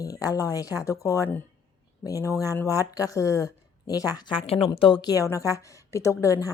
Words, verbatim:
อร่อยค่ะทุกคนเมนูงานวัดก็คือนี่ค่ะขาดขนมโตเกียวนะคะพี่ตุ๊กเดินหา